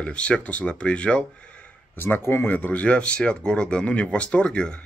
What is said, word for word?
Все, кто сюда приезжал, знакомые, друзья, все от города, ну, не в восторге,